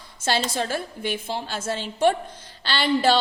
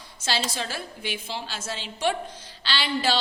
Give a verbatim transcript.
sinusoidal waveform as an input, and uh,